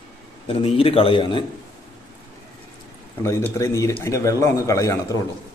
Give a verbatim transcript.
ഇതിന് നീര് കളയാണ്. കണ്ടോ, ഇതിൻ്റെ ഇത്രയും നീര്, അതിൻ്റെ വെള്ളം അങ്ങ് കളയാണ്, അത്രേ ഉള്ളൂ.